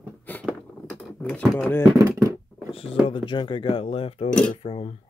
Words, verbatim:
That's about it. This is all the junk I got left over from